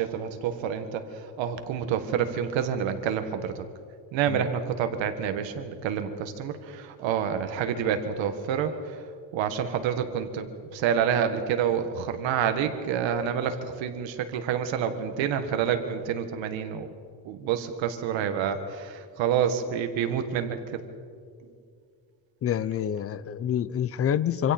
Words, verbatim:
طب هتتوفر امتى؟ اه هتكون متوفره في يوم كذا، هنبقى نكلم حضرتك نعمل احنا القطع بتاعتنا يا باشا، نكلم الكاستمر اه الحاجه دي بقت متوفره وعشان حضرتك كنت سائل عليها قبل كده واخرناها عليك آه، هنعمل لك تخفيض، مش فاكر الحاجه مثلا لو ب ميتين هنخليها لك ب ميتين وتمانين، وبص الكاستمر هيبقى خلاص بي- بيموت منك كده. يعني ال- الحاجات دي الصراحة